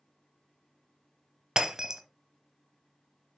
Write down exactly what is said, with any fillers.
(no speech)